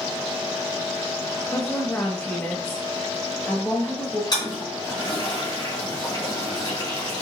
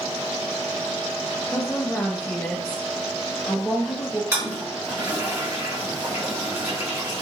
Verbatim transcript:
Come to run around a few minutes. I won't have a book.